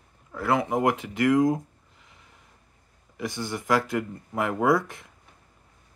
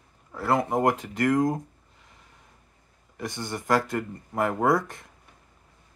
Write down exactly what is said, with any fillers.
I don't know what to do. This has affected my work.